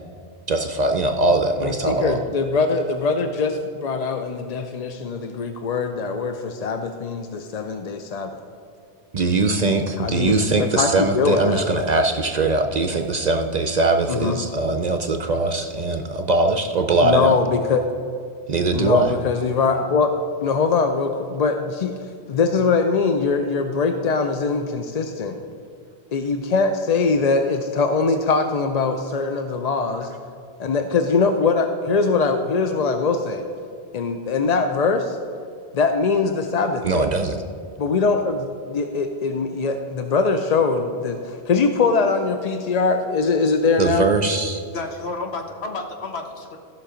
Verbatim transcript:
justify, you know, all of that when he's talking about. The brother, the brother just brought out in the definition of the Greek word, that word for Sabbath means the seventh day Sabbath. Do you think, do you think the seventh day, I'm just going to ask you straight out, do you think the seventh day Sabbath mm-hmm. is uh, nailed to the cross and abolished or blotted out? No, because... Neither do no, I. No, because we've already, well, no, hold on, real quick. But he, this is what I mean, your, your breakdown is inconsistent. It, you can't say that it's to only talking about certain of the laws, and that, because you know what, I, here's what I, here's what I will say. In, in that verse, that means the Sabbath. No, it doesn't. But we don't, it, it, it, yet the brother showed that. Could you pull that on your P T R? Is it is it there the now? The verse. Got you. Hold on. I'm about to. I'm about to. I'm about to.